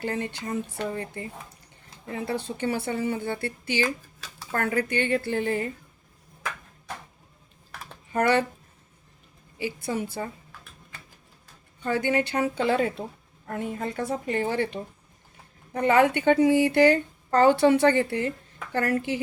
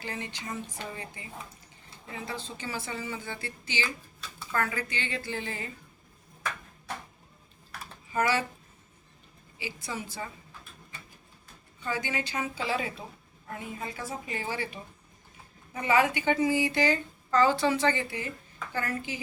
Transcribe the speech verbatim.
टाकल्याने छान चव येते. त्यानंतर सुके मसाल्यांमध्ये जाते तीळ, पांढरे तीळ घेतलेले आहे, हळद एक चमचा. हळदीने छान कलर येतो आणि हलकासा फ्लेवर येतो. लाल तिखट मी इथे पाव चमचा घेते कारण की